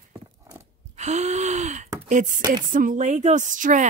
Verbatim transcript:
It's, it's some Lego strip.